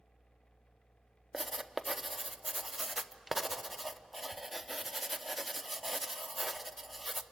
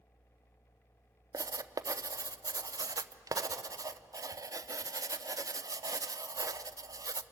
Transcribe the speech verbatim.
(no speech)